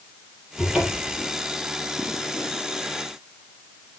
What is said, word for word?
(no speech)